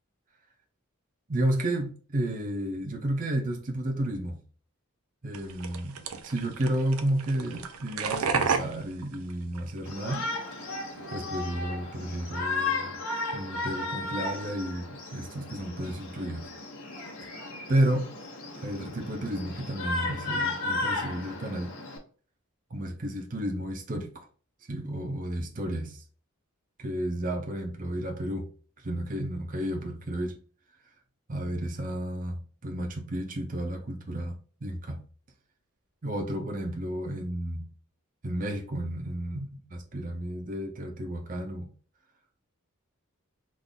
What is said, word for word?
Digamos que eh, yo creo que hay dos tipos de turismo. El- si yo quiero como que ir a descansar y, y no hacer nada, pues prefiero, prefiero un hotel con playa y estos que son todos incluidos. Pero hay otro tipo de turismo que también me parece, me parece muy bacana, como es que es el turismo histórico, ¿sí? O, o de historias, que es ya, por ejemplo, ir a Perú, que yo nunca, he- nunca he ido, pero quiero ir a ver esa, pues Machu Picchu y toda la cultura inca. Otro, por ejemplo, en, en México, en, en las pirámides de Teotihuacán o,